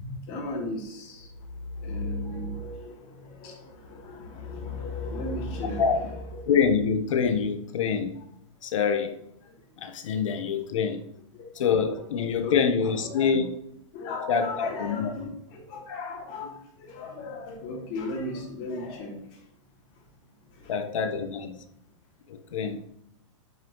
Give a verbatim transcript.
That one is um, let me check. Ukraine, Ukraine, Ukraine. Sorry, I've seen them, Ukraine. So in Ukraine, you will see Shakhtar Donetsk. Okay, let me s- let me check. Shakhtar Donetsk, Ukraine.